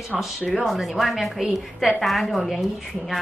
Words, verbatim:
常实用的，你外面可以再搭那种连衣裙啊。